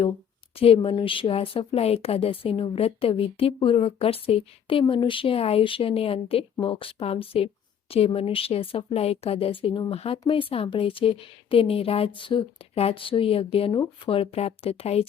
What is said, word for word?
જે મનુષ્ય આ સફલા એકાદશીનું વ્રત વિધિપૂર્વક કરશે તે મનુષ્ય આયુષ્યને અંતે મોક્ષ પામશે. જે મનુષ્ય સફલા એકાદશીનું મહાત્મય સાંભળે છે તેને રાજસુ રાજસુ યજ્ઞનું ફળ પ્રાપ્ત થાય